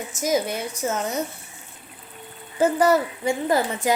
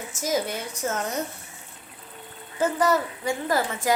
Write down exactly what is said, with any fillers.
വെച്ച് വേവിച്ചതാണ്. ഇപ്പം എന്താ വെന്തോ മച്ചാ?